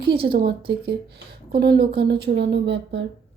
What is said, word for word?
লুকিয়েছে তোমার থেকে, কোনো লুকানো চোরানো ব্যাপার।